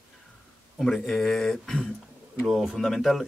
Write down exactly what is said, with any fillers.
Hombre, eh, lo fundamental